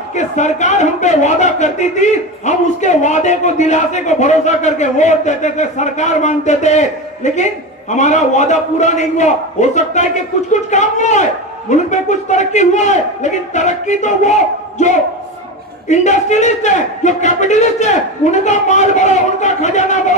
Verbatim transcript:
कि सरकार हम पे वादा करती थी, हम उसके वादे को, दिलासे को भरोसा करके वोट देते थे, सरकार मानते थे, लेकिन हमारा वादा पूरा नहीं हुआ। हो सकता है कि कुछ कुछ काम हुआ है, मुल्क में कुछ तरक्की हुआ है, लेकिन तरक्की तो वो जो इंडस्ट्रियलिस्ट है, जो कैपिटलिस्ट है, उनका माल बढ़ा, उनका खजाना बढ़ा।